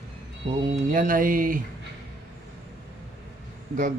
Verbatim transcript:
Kung yan ay gag